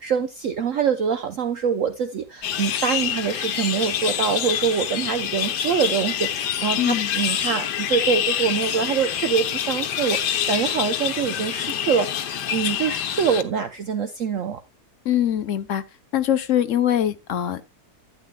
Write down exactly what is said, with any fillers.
生气，然后他就觉得好像是我自己，嗯，答应他的事情没有做到，或者说我跟他已经说了东西，然后他嗯，他对对，就是我没有做到，他就特别不相信我，感觉好像现在就已经失去了嗯，就失去了我们俩之间的信任了。嗯，明白。那就是因为，呃